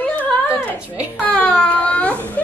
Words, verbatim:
Don't touch me. Aww.